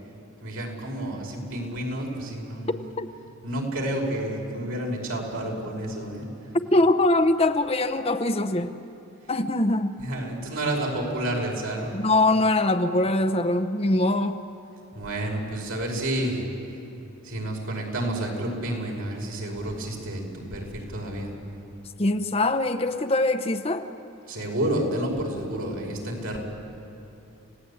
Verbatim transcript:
Me dijeron, ¿cómo? ¿Sin pingüinos? Pues sí, no, no creo que me hubieran echado paro con eso, güey. No, a mí tampoco, yo nunca fui socia. Entonces no eras la popular del salón. No, no era la popular del salón, ni modo. Bueno, pues a ver si, si nos conectamos al Club Penguin, a ver si seguro existe tu perfil todavía. Pues quién sabe, ¿crees que todavía exista? Seguro, tenlo por seguro, ahí está entero.